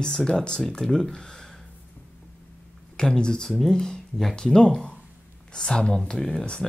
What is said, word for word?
スがついてる紙包み焼きのサーモンという意味ですね。